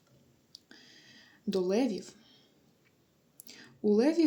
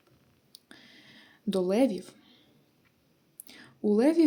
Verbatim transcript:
До левів. У левів